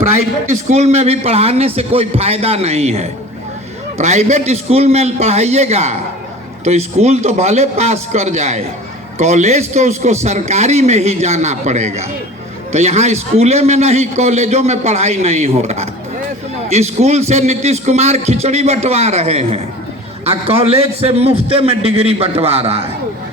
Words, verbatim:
Private school में भी पढ़ाने से कोई फायदा नहीं है। प्राइवेट स्कूल में पढ़ाइएगा तो स्कूल तो भले पास कर जाए, कॉलेज तो उसको सरकारी में ही जाना पड़ेगा। तो यहाँ स्कूलों में नहीं, कॉलेजों में पढ़ाई नहीं हो रहा। स्कूल से नीतीश कुमार खिचड़ी बंटवा रहे हैं और कॉलेज से मुफ्ते में डिग्री बंटवा रहा है।